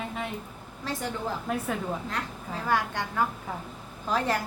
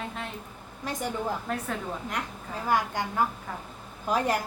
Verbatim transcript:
ให้ไม่สะดวกไม่สะดวกนะไม่ว่ากันเนาะขออย่าง